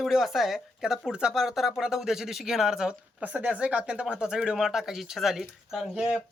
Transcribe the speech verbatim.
Video असा आहे की आता पुढचा पार्ट तर आपण आता उद्याच्या दिवशी घेणारच आहोत. पण सध्याचा एक अत्यंत महत्त्वाचा व्हिडिओ मला टाकायची इच्छा झाली, कारण हे